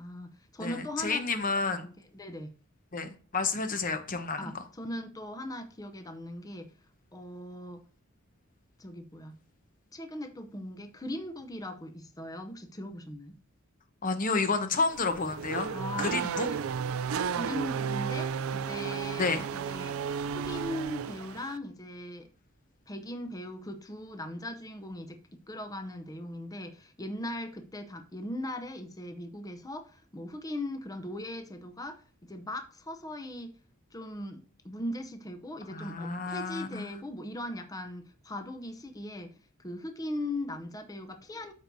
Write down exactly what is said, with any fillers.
아, 저는 또 네, 하나 제이님은, 기억나는 게, 네네. 네, 말씀해주세요. 기억나는 아, 거. 저는 또 하나 기억에 남는 게, 어, 저기 뭐야. 최근에 또 본 게 그린북이라고 있어요. 혹시 들어보셨나요? 아니요, 이거는 처음 들어보는데요. 그린북? 아, 그린북인데 네, 이제 흑인 배우랑 이제 백인 배우 그 두 남자 주인공이 이제 이끌어가는 내용인데 옛날 그때 다, 옛날에 이제 미국에서 뭐 흑인 그런 노예 제도가 이제 막 서서히 좀 문제시 되고 이제 좀 어- 아, 폐지되고 뭐 이런 약간 과도기 시기에 그 흑인 남자 배우가 피아니